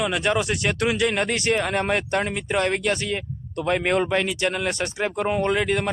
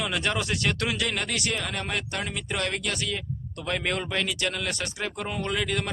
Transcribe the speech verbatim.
નજારો છે શેત્રુંજય નદી છે અને અમે ત્રણ મિત્ર આવી ગયા છીએ. તો ભાઈ મેહુલભાઈની ચેનલને સબસ્ક્રાઈબ કરો ઓલરેડી તમારે